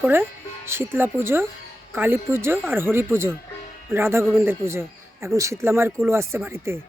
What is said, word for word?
করে শীতলা পুজো, কালী পুজো আর হরি পুজো, রাধা গোবিন্দের পুজো। এখন শীতলা মায়ের কুলো আসছে বাড়িতে।